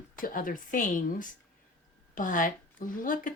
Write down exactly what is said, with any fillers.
to other things, but look at